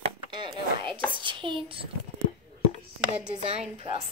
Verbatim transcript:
I don't know why, I just changed the design process.